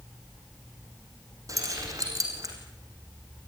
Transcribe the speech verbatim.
(no speech)